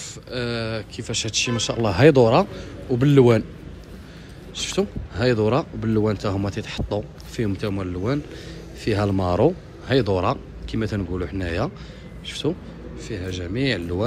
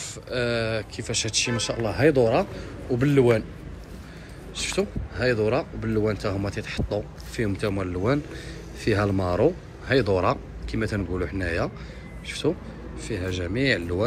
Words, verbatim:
آه كيفاش هادشي ما شاء الله. هاي دوره وباللوان، شفتوا هاي دوره وباللوان حتى هما تيتحطوا فيهم حتى هما اللوان. فيها المارو، هاي دوره كما تنقولوا حنايا، شفتوا فيها جميع اللوان.